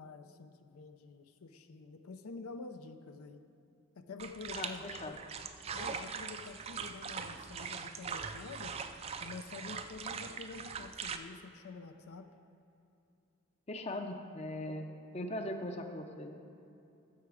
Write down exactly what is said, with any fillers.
assim, que vende sushi. Depois você me dá umas dicas aí. Até vou pegar no mercado. Fechado. É... Foi um prazer conversar com você.